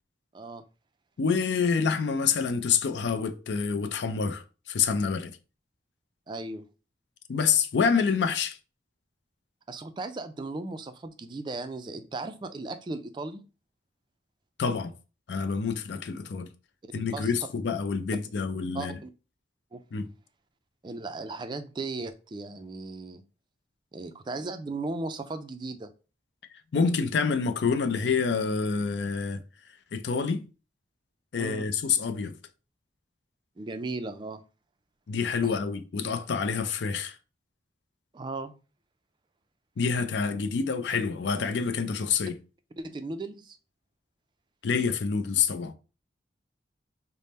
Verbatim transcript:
اه. ولحمة مثلا تسلقها وت... وتحمرها في سمنة بلدي. ايوه. بس واعمل المحشي. بس كنت عايز اقدم لهم وصفات جديده، يعني زي انت عارف ما الاكل الايطالي. طبعا انا بموت في الاكل الايطالي. الباستا. النجريسكو بقى والبيتزا وال مم. ال- الحاجات ديت يعني. إيه، كنت عايز اقدم لهم وصفات جديده. ممكن تعمل مكرونة اللي هي آه، ايطالي، آه، امم. صوص ابيض. جميله، اه. دي حلوة بحب. قوي وتقطع عليها فراخ. اه. دي هتع... جديدة وحلوة وهتعجبك انت شخصيا. فكره النودلز. ليا في النودلز طبعا.